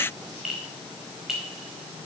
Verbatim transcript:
(no speech)